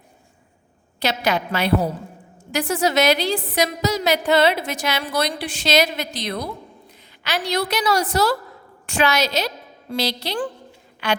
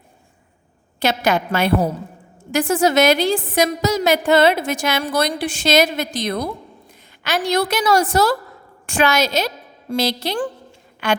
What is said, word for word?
kept at my home. This is a very simple method which I am going to share with you, and you can also try it making at